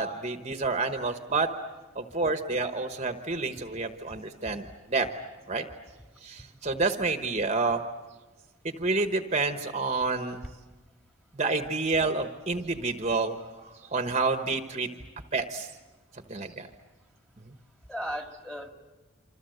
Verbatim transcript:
the, these are animals, but of course they also have feelings, so we have to understand them, right? So that's my idea. Uh, it really depends on the ideal of individual on how they treat a pets, something like that. Uh, uh,